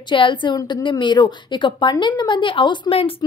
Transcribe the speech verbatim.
చేయాల్సి ఉంటుంది మీరు. ఇక పన్నెండు మంది హౌస్ మేట్స్